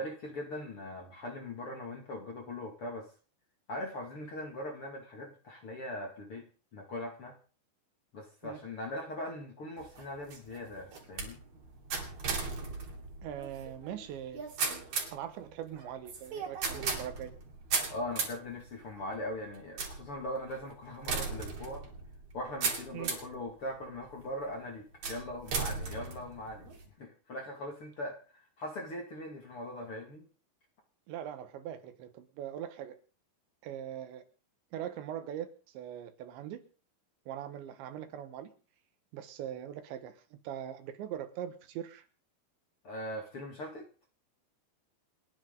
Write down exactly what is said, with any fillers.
بقالي كتير جدا آه، بحلي من بره انا وانت والجو ده كله وبتاع. بس عارف، عاوزين كده نجرب نعمل حاجات بالتحلية في البيت ناكلها احنا، بس مم. عشان نعملها احنا بقى نكون مبسوطين عليها بزيادة، فاهمني؟ آه ماشي. يس. انا عارفك بتحب ام علي، فايه رايك تعمل المره الجايه؟ اه انا بجد نفسي في ام علي قوي يعني، خصوصا لو انا لازم اكلها مرة في الاسبوع، واحنا بنشيل الجو مم. ده كله وبتاع. كل ما ناكل بره انا ليك يلا ام علي يلا ام علي في الاخر خالص انت حاسك زهقت مني في الموضوع ده، فاهمني؟ لا لا، انا بحبها كده كده. طب اقول لك حاجه، آه، ايه رايك المره الجايه ت- تبقى عندي، وانا اعمل هعمل لك انا وام علي. بس آه، اقول لك حاجه، انت قبل كده جربتها بالفطير؟ آه فطير مشلتت.